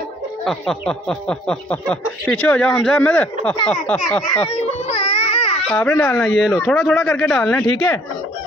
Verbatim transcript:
पीछे हो जाओ हमजा अहमद। आपने डालना, ये लो थोड़ा थोड़ा करके डालना है, ठीक है।